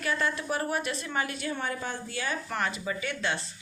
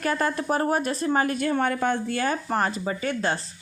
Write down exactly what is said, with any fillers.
क्या तात्पर्य हुआ, जैसे मान लीजिए हमारे पास दिया है पाँच बटे दस,